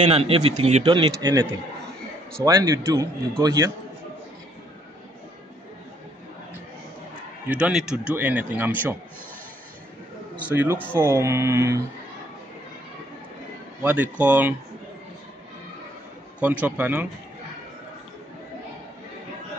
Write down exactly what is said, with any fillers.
and everything. You don't need anything. So when you do, you go here. You don't need to do anything, I'm sure. So you look for um, what they call control panel.